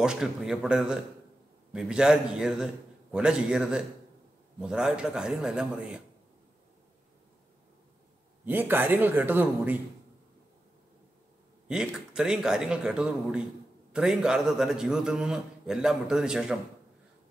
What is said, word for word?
ദോഷത്തിൽ പ്രിയപ്പെടരുത്, വ്യഭിചാരം ചെയ്യരുത്, കൊല ചെയ്യരുത് മുതലായിട്ടുള്ള കാര്യങ്ങളെല്ലാം പറയുക. ഈ കാര്യങ്ങൾ കേട്ടതോടുകൂടി ഈ ഇത്രയും കാര്യങ്ങൾ കേട്ടതോടുകൂടി ഇത്രയും കാലത്ത് തൻ്റെ ജീവിതത്തിൽ നിന്ന് എല്ലാം വിട്ടതിന് ശേഷം